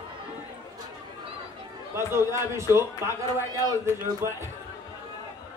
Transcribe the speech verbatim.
Mas o Gabi show, pagar vai ganhar os deixa eu